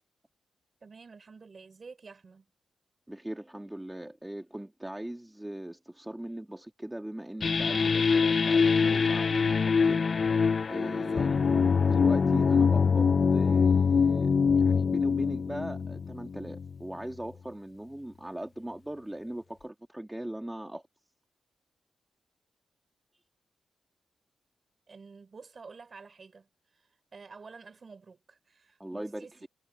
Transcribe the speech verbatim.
تمام، الحمد لله. ازيك يا احمد؟ بخير الحمد لله. آه، كنت عايز آه، استفسار منك بسيط كده، بما انك بقى دلوقتي انا بقبض آه، يعني بيني وبينك بقى تمن تلاف، وعايز اوفر منهم على قد ما اقدر، لان بفكر الفترة الجاية اللي انا اخطب. ان بص هقول لك على حاجه. آه، اولا الف مبروك. الله بص يا يبارك سيدي، فيك.